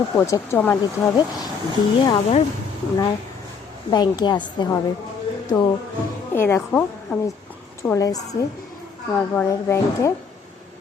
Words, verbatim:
Project জমা দিতে হবে, দিয়ে আবার ওনার ব্যাংকে আসতে হবে। তো এ দেখো আমি চলে এসেছি আমার বরের ব্যাংকে।